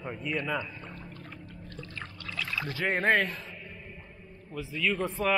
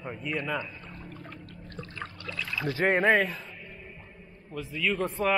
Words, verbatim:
Year nine. The J and A was the Yugoslav.